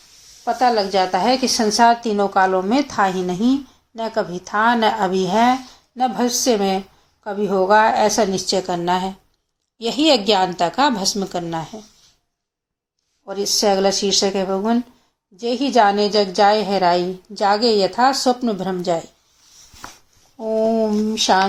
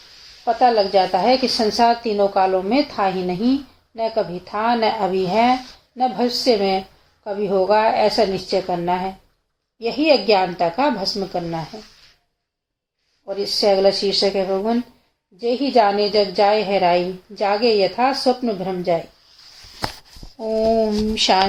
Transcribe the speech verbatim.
पता लग जाता है कि संसार तीनों कालों में था ही नहीं, न कभी था, न अभी है, न भविष्य में कभी होगा, ऐसा निश्चय करना है। यही अज्ञानता का भस्म करना है। और इससे अगला शीर्षक है भगवान, जे ही जाने जग जाए हैराई, जागे यथा स्वप्न भ्रम जाए। ओम शांति।